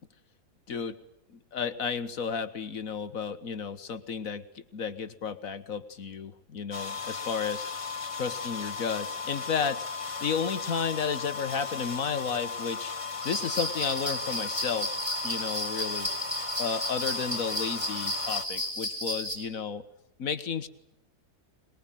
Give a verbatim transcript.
Dude, I, I am so happy, you know, about, you know, something that ge- that gets brought back up to you, you know, as far as trusting your gut. In fact, the only time that has ever happened in my life, which this is something I learned from myself, you know, really, uh, other than the lazy topic, which was, you know, making